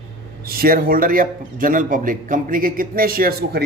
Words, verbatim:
share holder या general public company के कितने शेयर्स को खरीद